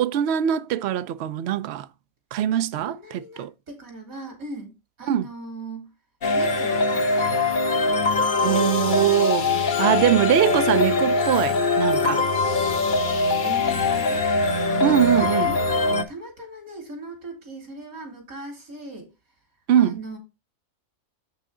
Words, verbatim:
大人になってからとかもなんか飼いまし大人になたペット。ってからは、うん、あうん。のー猫を飼ってます。おー。あ、でも、れいこさん猫っぽい。なんか。えうんうんうん。ー、たまたまね、その時、それは昔、うん。あの、